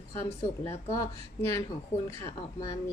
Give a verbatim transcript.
ความสุขแล้วก็งานของคุณค่ะออกมามี